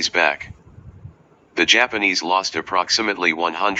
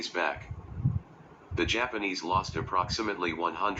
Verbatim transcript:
back. The Japanese lost approximately one hundred